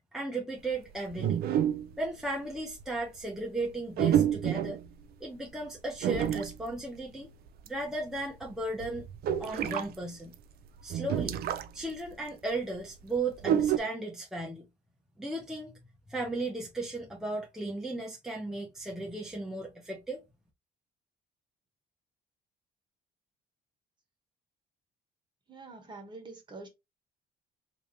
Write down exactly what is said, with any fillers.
and repeated every day. When families start segregating waste together, it becomes a shared responsibility rather than a burden on one person. Slowly, children and elders both understand its value. Do you think family discussion about cleanliness can make segregation more effective? Yeah, family discuss